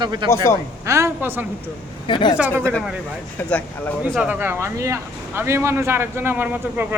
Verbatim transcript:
হ্যাঁ পছন্দ আমি মানুষ আরেকজন আমার মতো